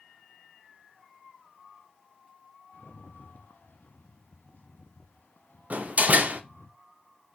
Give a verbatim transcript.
(no speech)